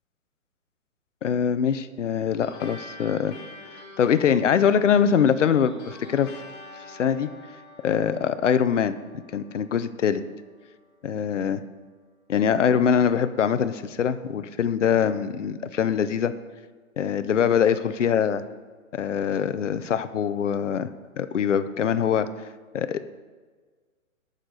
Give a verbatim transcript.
آآ ماشي، آآ لأ خلاص. آآ طب إيه تاني؟ عايز أقول لك إن أنا مثلًا من الأفلام اللي ب بافتكرها في في السنة دي آآ Iron Man كان كان الجزء التالت. آآ يعني Iron Man أنا باحب عامةً السلسلة، والفيلم ده من الأفلام اللذيذة، آآ اللي بقى بدأ يدخل فيها آآ صاحبه، آه، ويبقى كمان هو آآ